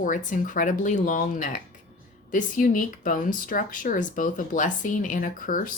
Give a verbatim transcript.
for its incredibly long neck. This unique bone structure is both a blessing and a curse